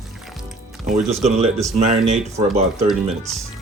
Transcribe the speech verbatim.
And we're just gonna let this marinate for about thirty minutes.